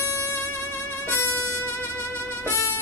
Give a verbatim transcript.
(no speech)